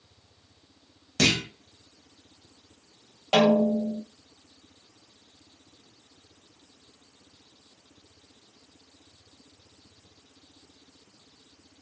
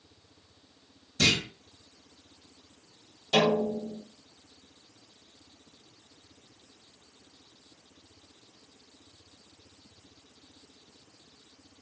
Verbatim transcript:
(no speech)